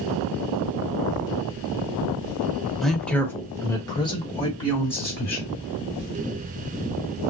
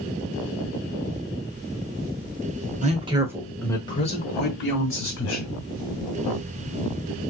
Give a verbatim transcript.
I am careful, and at present quite beyond suspicion.